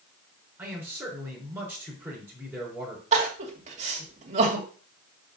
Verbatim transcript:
I am certainly much too pretty to be their water No.